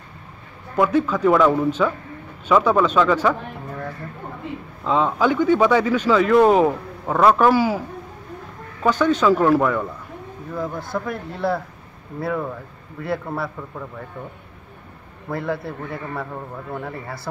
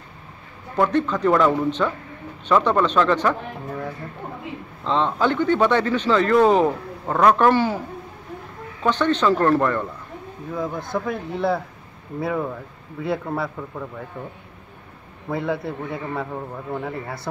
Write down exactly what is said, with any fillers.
प्रदीप खतिवडा हुनुहुन्छ। सर तपाईलाई स्वागत छ। अलिकति बताइदिनुस् न यो रकम कसरी सङ्कलन भयो होला? यो अब सबै लीला मेरो बुढियाको मार्फतबाट भएको हो। महिला चाहिँ बुढियाको मार्फतबाट भएको हुनाले यहाँ